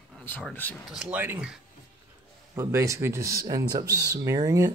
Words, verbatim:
It's hard to see with this lighting, but basically just ends up smearing it.